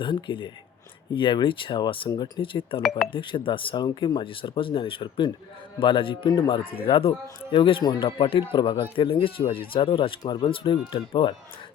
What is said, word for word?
दहन केले आहे। यावेळी छावा संघटनेचे तालुकाध्यक्ष दास साळुंके, माजी सरपंच ज्ञानेश्वर पिंड, बालाजी पिंड, मारुती जाधव, योगेश मोहनराव पाटील, प्रभाकर तेलंगे, शिवाजी जाधव, राजकुमार बनसोडे, विठ्ठल पवार,